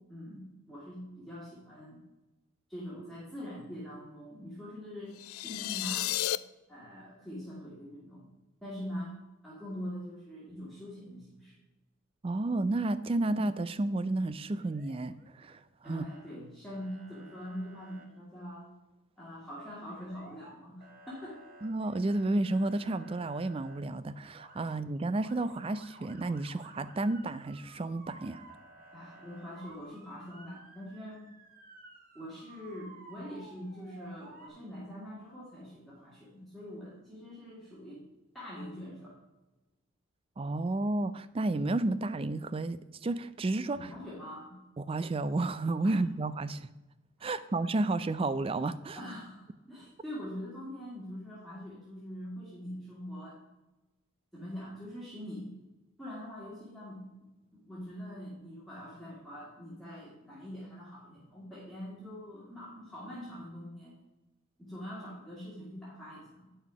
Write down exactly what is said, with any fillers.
嗯，我是比较喜欢这种在自然界当中，你说是运动吧，呃，可以算作一个运动，但是呢，呃，更多的就是一种休闲的形式。哦，那加拿大的生活真的很适合你哎。嗯，哎，对，山怎么说？那句话怎么说？叫呃，好山好水好无聊吗？哦，我觉得北美生活都差不多啦，我也蛮无聊的啊。你刚才说到滑雪，那你是滑单板还是双板呀？哎，那滑雪我是滑双板，但是我是我也是就是我是来加拿大之后才学的滑雪的，所以我其实是属于大龄选手。哦，那也没有什么大龄和，就只是说你滑雪吗？我滑雪，我我也不知道滑雪，好山好水好无聊嘛。对，我觉得冬天你就是滑雪，就是会使你的生活怎么讲，就是使你，不然的话，尤其像我觉得你如果要是在美国，你在南一点还能好一点，我北边就漫好漫长的冬天，你总要找一个事情去打发一下嘛。